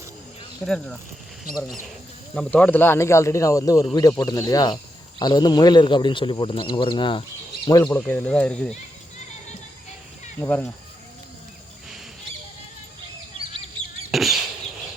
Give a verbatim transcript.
பாருங்க, நம்ம தோட்டத்தில் அன்றைக்கி ஆல்ரெடி நான் வந்து ஒரு வீடியோ போட்டிருந்தேன் இல்லையா, அதில் வந்து முயல் இருக்குது அப்படின்னு சொல்லி போட்டிருந்தேன். இங்கே பாருங்கள், முயல் புழக்க இதில் தான் இருக்குது. இங்கே பாருங்கள்,